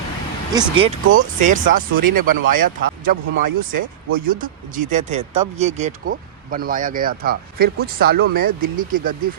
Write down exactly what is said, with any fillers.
इस गेट को शेरशाह सूरी ने बनवाया था। जब हुमायूं से वो युद्ध जीते थे तब ये गेट को बनवाया गया था। फिर कुछ सालों में दिल्ली की गद्दी